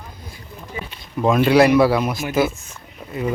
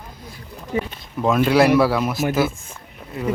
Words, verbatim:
Boundary line बघा मस्त.